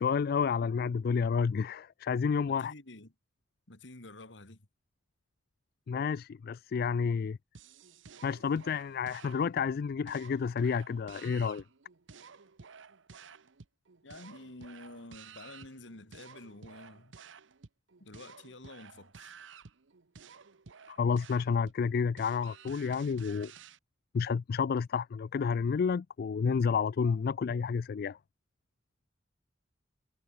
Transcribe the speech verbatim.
تقال قوي على المعدة دول يا راجل. مش عايزين يوم ما واحد. تيجي ما تيجي نجربها دي. ماشي بس يعني. ماشي، طب انت يعني احنا دلوقتي عايزين نجيب حاجة كده سريعة كده، ايه رأيك؟ يعني آه، تعالى ننزل نتقابل ودلوقتي يلا ونفكر. خلاص ماشي، انا كده كده جعان على طول يعني، ومش هت... مش هقدر استحمل. لو كده هرنلك وننزل على طول ناكل اي حاجة سريعة.